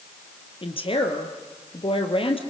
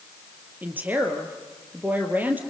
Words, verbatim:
In terror, the boy ran